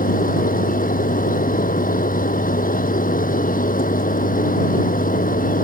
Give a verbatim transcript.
(no speech)